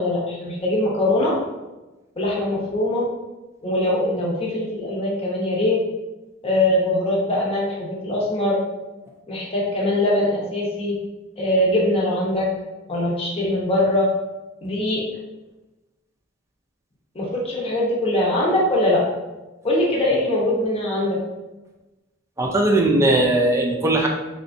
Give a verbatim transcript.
احنا محتاجين مكرونه ولحمه مفرومه، ولو لو في فلفل الوان كمان يا ريت. آه، بهارات بقى، ملح وفلفل اسمر. محتاج كمان لبن اساسي. آه، جبنه لو عندك او لو هتشتري من بره. دقيق. المفروض تشوف الحاجات دي كلها عندك ولا لا؟ قولي كده ايه اللي موجود منها عندك. اعتقد ان ان كل حاجه